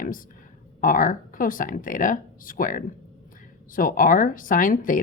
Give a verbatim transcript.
times r cosine theta squared. So r sine theta